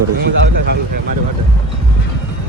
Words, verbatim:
મારે